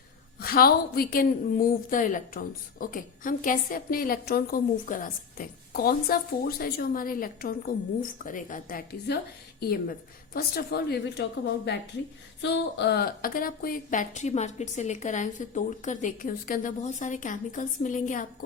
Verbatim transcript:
How we can move the electrons. Okay, हम कैसे अपने इलेक्ट्रॉन को मूव करा सकते हैं, कौन सा फोर्स है जो हमारे इलेक्ट्रॉन को मूव करेगा, that is your EMF. First of all we will talk about battery. सो अगर आपको एक बैटरी मार्केट से लेकर आए, उसे तोड़ कर देखें, उसके अंदर बहुत सारे केमिकल्स मिलेंगे आपको।